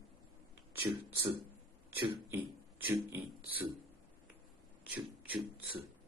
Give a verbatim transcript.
九次、九一、九一次、九九次。